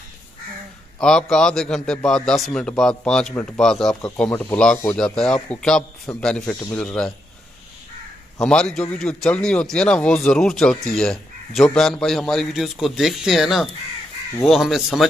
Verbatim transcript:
आपका आधे घंटे बाद, दस मिनट बाद, पाँच मिनट बाद आपका कमेंट ब्लॉक हो जाता है, आपको क्या बेनिफिट मिल रहा है? हमारी जो वीडियो चलनी होती है ना वो ज़रूर चलती है। जो बहन भाई हमारी वीडियोस को देखते हैं ना वो हमें समझ